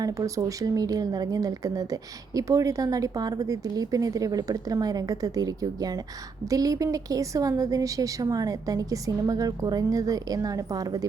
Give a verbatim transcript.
ഇപ്പോൾ സോഷ്യൽ മീഡിയയിൽ നിറഞ്ഞു നിൽക്കുന്നത്. ഇപ്പോഴിതാ നടി പാർവതി ദിലീപിനെതിരെ വെളിപ്പെടുത്തലുമായി രംഗത്തെത്തിയിരിക്കുകയാണ്. ദിലീപിൻ്റെ കേസ് വന്നതിന് ശേഷമാണ് തനിക്ക് സിനിമകൾ കുറഞ്ഞത് എന്നാണ് പാർവതി